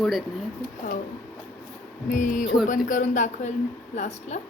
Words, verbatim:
ओढत नाही. मी ओपन करून दाखवेल लास्टला.